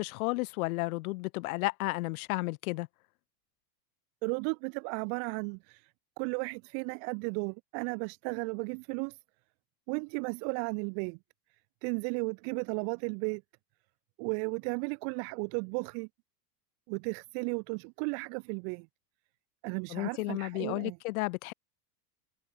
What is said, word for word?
مش خالص والّا ردود بتبقى لأ، أنا مش هاعمل كده؟ الردود بتبقى عبارة عن كل واحد فينا يأدّي دوره، أنا باشتغل وباجيب فلوس وأنتِ مسؤولة عن البيت، تنزلي وتجيبي طلبات البيت و وتعملي كل ح وتطبخي وتغسلي وتنش كل حاجة في البيت، أنا مش طب أنتِ عارفة لمّا بيقول لِك الحقيقة. كده بتح